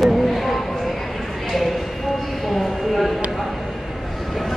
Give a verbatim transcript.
forty-four